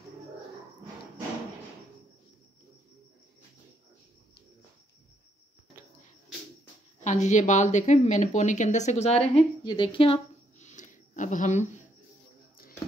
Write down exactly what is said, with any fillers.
हाँ जी, ये बाल देखें मैंने पोनी के अंदर से गुजारे हैं, ये देखें आप। अब हम